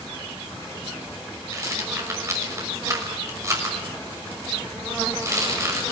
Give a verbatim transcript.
(no speech)